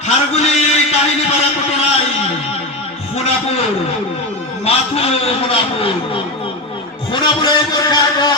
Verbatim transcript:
ফারগুনি কাহিনী পাড়া পটনাই সোনাপুর মাথু সোনাপুর সোনাপুরে